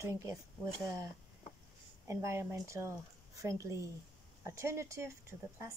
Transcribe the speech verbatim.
drink it with a environmental friendly alternative to the plastic.